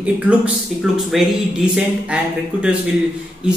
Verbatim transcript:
it looks it looks very decent, and recruiters will easily